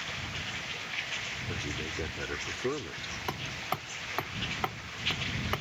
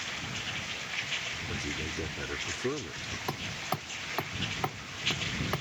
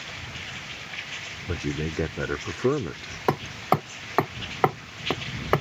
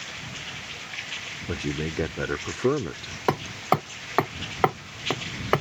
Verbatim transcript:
but you may get better preferment.